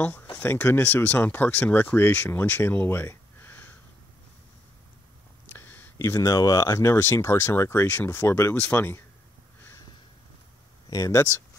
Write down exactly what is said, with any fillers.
Thank goodness it was on Parks and Recreation, one channel away. Even though uh, I've never seen Parks and Recreation before, but it was funny. And that's